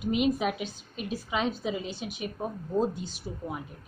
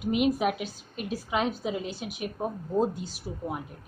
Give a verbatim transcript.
It means that it's, it describes the relationship of both these two quantities.